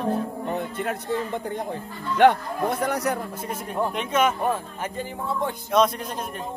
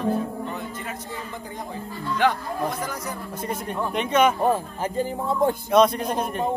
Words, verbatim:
Oh, chinarge ko yung baterya ko eh. La, bukas na lang sir. Oh, sige, sige. Oh. Thank you ha. Oh, andyan yung mga boys. Oh, sige, sige, sige.